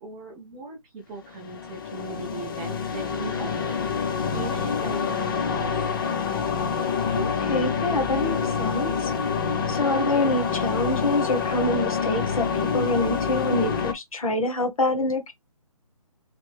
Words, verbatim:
For more people coming to community events than you ever Okay, yeah, that makes sense. So, are there any challenges or common mistakes that people run into when they first try to help out in their